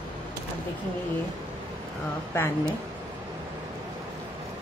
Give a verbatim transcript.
अब देखेंगे ये पैन में।